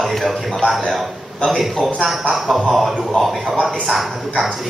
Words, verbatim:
เรียนโอเคมาบ้างแล้วเราเห็นโครงสร้างปั๊บเราพอดูออกไหมครับว่าไอ้สารพันธุกรรมชนิด